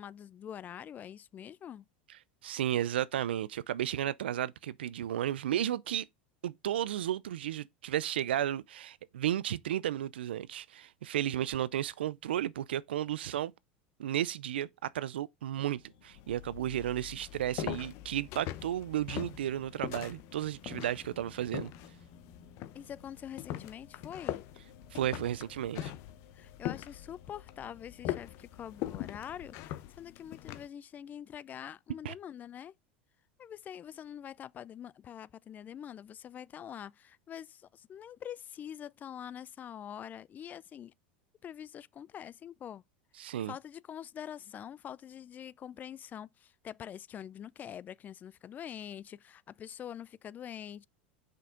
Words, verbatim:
chamadas do horário, é isso mesmo? Sim, exatamente. Eu acabei chegando atrasado porque eu pedi o ônibus, mesmo que em todos os outros dias eu tivesse chegado vinte, trinta minutos antes. Infelizmente eu não tenho esse controle porque a condução nesse dia atrasou muito e acabou gerando esse estresse aí que impactou o meu dia inteiro no trabalho, todas as atividades que eu tava fazendo. Isso aconteceu recentemente, foi? Foi, foi recentemente. Eu acho insuportável esse chefe que cobra o horário, sendo que muitas vezes a gente tem que entregar uma demanda, né? Aí você, você não vai estar para atender a demanda, você vai estar lá. Mas você nem precisa estar lá nessa hora. E assim, imprevistos acontecem, pô. Sim. Falta de consideração, falta de, de compreensão. Até parece que o ônibus não quebra, a criança não fica doente, a pessoa não fica doente.